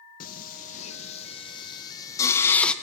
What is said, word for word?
(no speech)